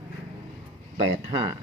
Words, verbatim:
แปดห้า